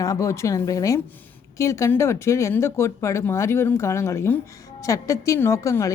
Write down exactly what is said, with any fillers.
ஞாபகம் வச்சு நண்பர்களே, கீழ்கண்டவற்றில் எந்த கோட்பாடு மாறிவரும் காலங்களையும் சட்டத்தின் நோக்கங்களையும்